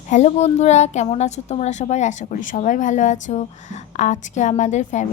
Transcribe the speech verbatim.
Hello বন্ধুরা, কেমন আছো তোমরা সবাই? আশা করি সবাই ভালো আছো। আজকে আমাদের ফ্যামিলি